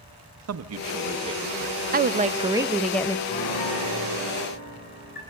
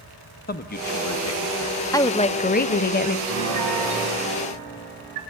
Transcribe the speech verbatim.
I'm a beautiful birthday. I would like greatly to get me.